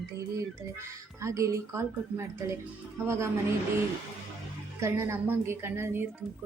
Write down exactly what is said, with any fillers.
ಅಂತ ಹೇಳಿ ಹೇಳ್ತಾರೆ. ಹಾಗೆ ಹೇಳಿ ಕಾಲ್ ಕಟ್ ಮಾಡ್ತಾಳೆ. ಆವಾಗ ಮನೆಯಲ್ಲಿ ಕರ್ಣನ ಅಮ್ಮಂಗೆ ಕಣ್ಣಲ್ಲಿ ನೀರು ತುಂಬಿಕೊಂಡು